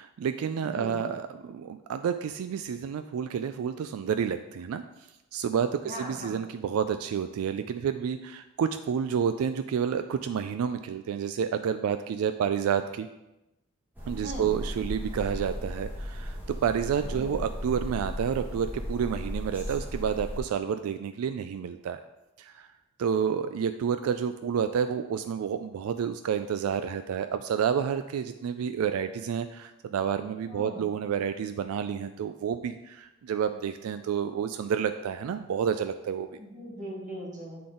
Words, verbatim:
लेकिन अ, अगर किसी भी सीज़न में फूल खिले, फूल तो सुंदर ही लगते हैं ना? सुबह तो किसी भी सीज़न की बहुत अच्छी होती है, लेकिन फिर भी कुछ फूल जो होते हैं, जो केवल कुछ महीनों में खिलते हैं। जैसे अगर बात की जाए पारिजात की, जिसको हुँ, शूली भी कहा जाता है। तो पारिज़ात जो है वो अक्टूबर में आता है और अक्टूबर के पूरे महीने में रहता है, उसके बाद आपको साल भर देखने के लिए नहीं मिलता है। तो ये अक्टूबर का जो फूल आता है वो उसमें बहु बहुत उसका इंतज़ार रहता है। अब सदाबहार के जितने भी वैराइटीज़ हैं, सदाबहार में भी बहुत हुँ। लोगों ने वैराइटीज़ बना ली हैं, तो वो भी जब आप देखते हैं तो वो सुंदर लगता है ना? बहुत अच्छा लगता है वो भी। जी, जी, जी।